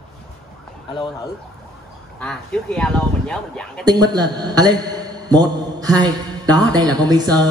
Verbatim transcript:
Alo thử. À trước khi alo mình nhớ mình dặn cái tiếng mít lên. À lên. Một, hai. Đó đây là con mixer.